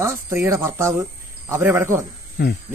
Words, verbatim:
ആ സ്ത്രീയുടെ ഭർത്താവ് അവരെ വഴക്ക് പറഞ്ഞു.